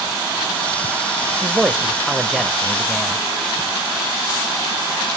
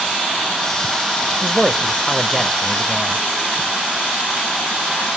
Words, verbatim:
His voice was apologetic when he began.